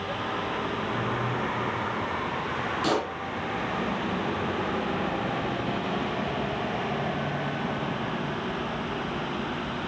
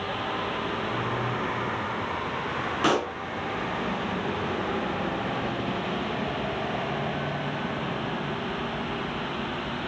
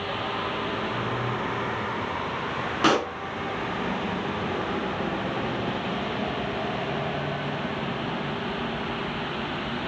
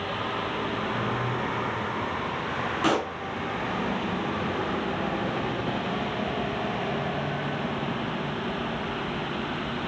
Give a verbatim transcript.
(no speech)